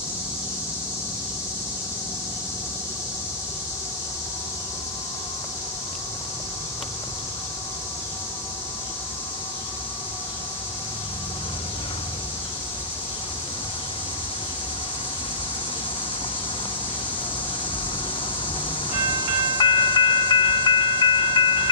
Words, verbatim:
(no speech)